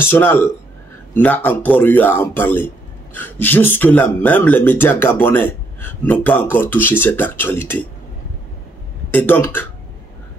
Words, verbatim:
national n'a encore eu à en parler. Jusque-là, même les médias gabonais n'ont pas encore touché cette actualité. Et donc,